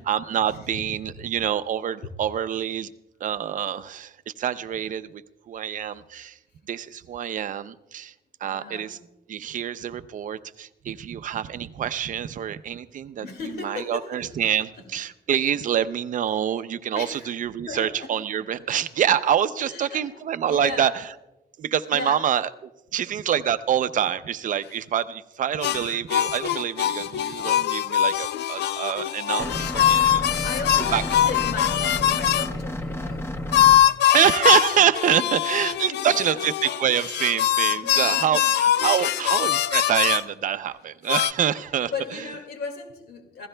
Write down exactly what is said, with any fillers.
I'm not being, you know, over overly uh, exaggerated with who I am. This is who I am. Uh, it is. Here's the report. If you have any questions or anything that you might not understand, please let me know. You can also do your research on your. Yeah, I was just talking to my mom like Yeah. that because my Yeah. mama, she thinks like that all the time. She's like, if I if I don't believe you, I don't believe you because you don't give me like a, a, a enough information I to also back think that you might be such an autistic way of seeing things. Uh, how how how impressed I am that that happened. But you know, it wasn't